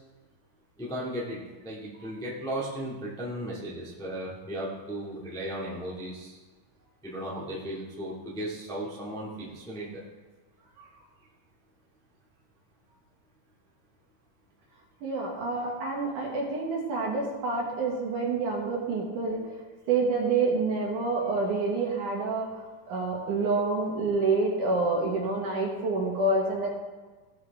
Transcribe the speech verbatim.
you can't get it, like it will get lost in written messages where we have to rely on emojis. You don't know how they feel, so to guess how someone feels you need. Yeah, uh, and I, I think the saddest part is when younger people say that they never uh, really had a uh, long, late, uh, you know, night phone calls, and that